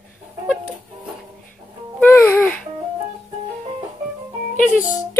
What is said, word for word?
What the? This is